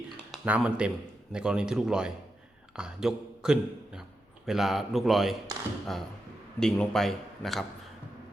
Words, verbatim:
น้ำมันเต็มในกรณีที่ลูกลอยยกขึ้นนะครับเวลาลูกลอยดิ่งลงไปนะครับ